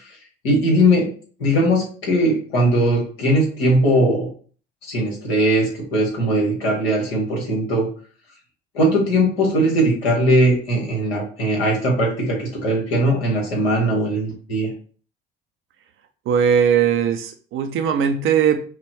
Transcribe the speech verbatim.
Y y dime, digamos que cuando tienes tiempo sin estrés, que puedes como dedicarle al cien por ciento, ¿cuánto tiempo sueles dedicarle e en la eh, a esta práctica que es tocar el piano en la semana o en el día? Pues, últimamente